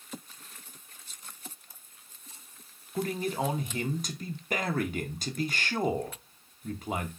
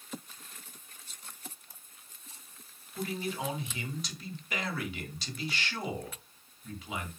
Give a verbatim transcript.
Putting it on him to be buried in, to be sure, replied